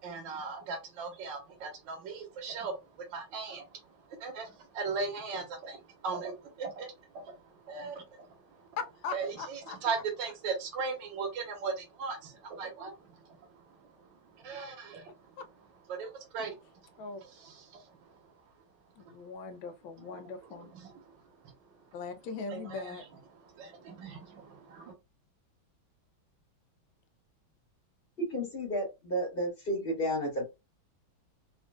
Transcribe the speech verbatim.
and uh, got to know him. He got to know me for sure with my hand. Had to lay hands, I think, on him. Yeah, he's, he's the type that thinks that screaming will get him what he wants. And I'm like, what? But it was great. Oh, wonderful, wonderful. Glad to have you back. Glad to be back. You can see that the, the figure down at the